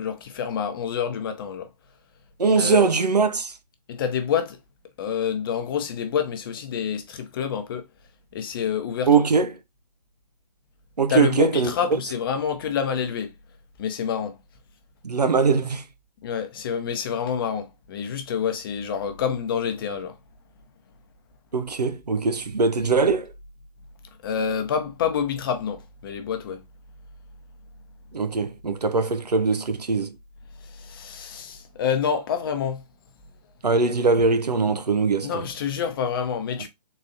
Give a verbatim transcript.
genre qui ferment à onze heures du matin, genre. onze heures euh, du mat. Et t'as des boîtes, euh, en gros c'est des boîtes mais c'est aussi des strip clubs un peu. Et c'est euh, ouvert. Ok. Ok, t'as ok. le booby trap où c'est vraiment que de la mal élevée. Mais c'est marrant. De la mal élevée. Ouais, c'est, mais c'est vraiment marrant. Mais juste, ouais, c'est genre comme dans G T A, genre. Ok, ok, super. Bah, t'es déjà allé? Euh, pas, pas Bobby Trap, non. Mais les boîtes, ouais. Ok, donc t'as pas fait le club de striptease. Euh, non, pas vraiment. Allez, dis la vérité, on est entre nous, Non, Gaston. je te jure, pas vraiment. Mais tu